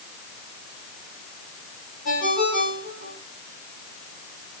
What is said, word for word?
(no speech)